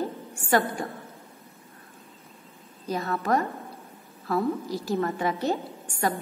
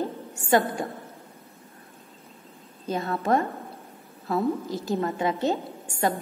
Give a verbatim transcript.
शब्द। यहाँ पर हम एक ही मात्रा के शब्द